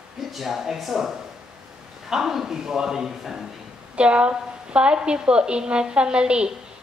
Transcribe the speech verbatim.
Good job, excellent. How many people are there in your family? There are five people in my family.